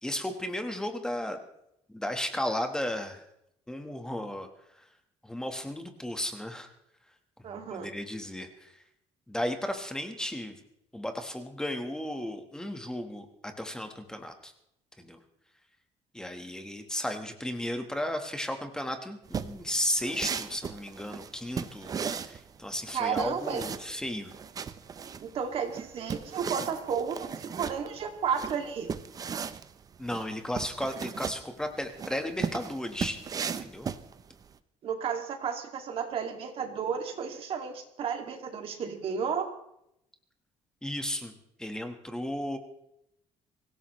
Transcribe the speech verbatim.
esse foi o primeiro jogo da, da escalada rumo, rumo ao fundo do poço, né? Como eu Aham. poderia dizer. Daí pra frente, o Botafogo ganhou um jogo até o final do campeonato, entendeu? E aí ele saiu de primeiro pra fechar o campeonato em, em sexto, se eu não me engano, quinto. Então assim foi Caramba! algo feio. Então quer dizer que o Botafogo não ficou nem no G quatro ali. Não, ele classificou, ele classificou para pré-Libertadores, entendeu? No caso, essa classificação da pré-Libertadores foi justamente para a Libertadores que ele ganhou? Isso. Ele entrou